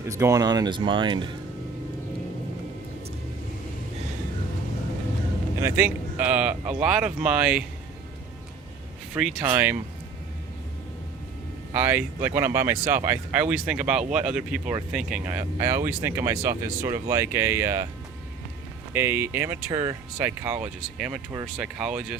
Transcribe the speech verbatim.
is going on in his mind. And I think uh, a lot of my free time, I like when I'm by myself, I, I always think about what other people are thinking. I, I always think of myself as sort of like a uh, a amateur psychologist, amateur psychologist